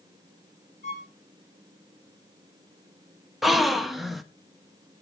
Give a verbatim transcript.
(no speech)